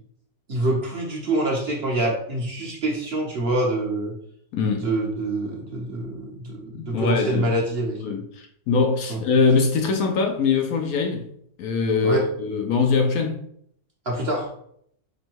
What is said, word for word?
Il veut plus du tout en acheter quand il y a une suspicion, tu vois, de de Mmh. de de de de de Ouais, potentielles de maladies avec. ouais. Bon, Mmh. heu, bah, c'était très sympa, mais il va falloir que j'y aille. Heu, Ouais. bah, on se dit à la prochaine. À plus tard.